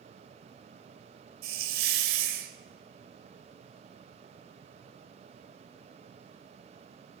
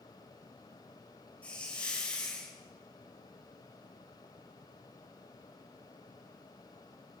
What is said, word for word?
(no speech)